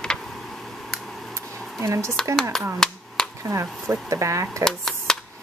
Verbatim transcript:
And I'm just gonna um, kind of flick the back because